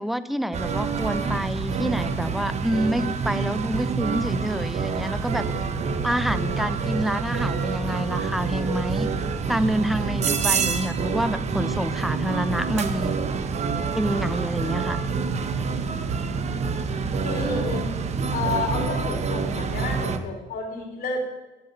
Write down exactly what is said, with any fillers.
ว่าที่ไหนแบบว่าควรไป ที่ไหนแบบว่า อืม ไม่ ไปแล้วดูไม่คุ้มเฉย ๆ อะไรเงี้ย แล้วก็แบบอาหารการกิน ร้านอาหารเป็นยังไง ราคาแพงไหม การเดินทางในดูไบ หนูอยากรู้ว่าแบบขนส่งสาธารณะมันเป็นยังไง อะไรเงี้ยค่ะ คือ เอ่อ อำนวยความสะดวกอย่างง่าย พอดีเลิศ